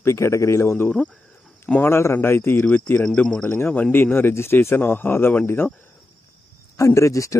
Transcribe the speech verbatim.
B கேட்டகரியில் வந்து வரும். மாடல் ரெண்டாயிரத்தி இருபத்தி ரெண்டு மாடலுங்க. வண்டி இன்னும் ரெஜிஸ்ட்ரேஷன் ஆகாத வண்டி தான், அன்ரெஜிஸ்டர்ட்